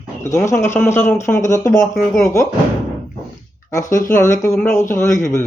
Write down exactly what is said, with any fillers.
তো তোমার সঙ্গে সমস্যা সম্পর্কে যত বড় করবো আস্তে আস্তে তোমরা ও খেয়ে ফেলবে।